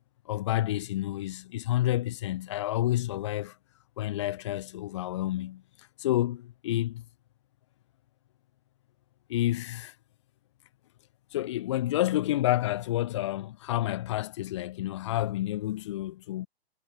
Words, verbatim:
of bad days, you know, is is hundred percent. I always survive when life tries to overwhelm me. So it if so it, when just looking back at what um how my past is like, you know, how I've been able to to